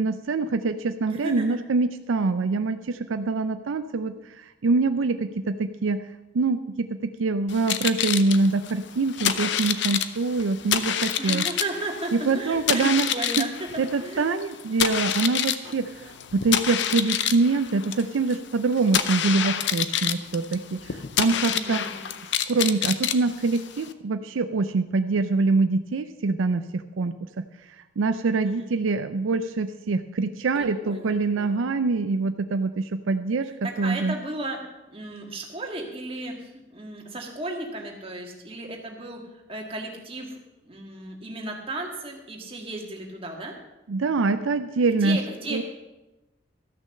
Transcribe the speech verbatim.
на сцену, хотя, честно говоря, немножко мечтала. Я мальчишек отдала на танцы, вот, и у меня были какие-то такие, ну, какие-то такие в воображении иногда картинки, вот я с ними танцую, вот мне захотелось. И потом, когда она Прикольно. этот танец делала, она вообще, вот эти аплодисменты, это совсем же ж по-другому там были восточные всё-таки. Там как-то скромненько. А тут у нас коллектив вообще очень поддерживали мы детей всегда на всех конкурсах. Наши Мгм. родители больше всех кричали, топали ногами, и вот это вот еще поддержка Так, а тоже. это было, м, в школе или, м, со школьниками, то есть, или это был, э, коллектив, м, именно танцев, и все ездили туда, да? Да, это отдельная Где где шко